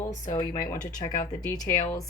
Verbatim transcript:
so you might want to check out the details